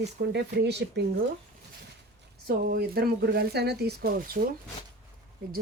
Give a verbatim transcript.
తీసుకుంటే free shipping. So ఇద్దరు ముగ్గురు కలిసి అయినా తీసుకోవచ్చు.